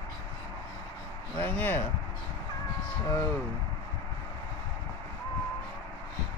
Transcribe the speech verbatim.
Ngoan nha. Ừ.